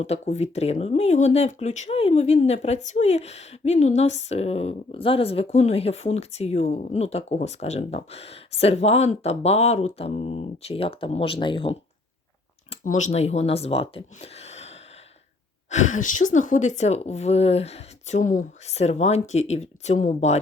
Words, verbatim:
таку вітрину. Ми його не включаємо, він не працює, він у нас зараз виконує функцію, ну, такого, скажімо, там, серванта, бару, там, чи як там можна його, можна його назвати. Що знаходиться в цьому серванті і в цьому барі?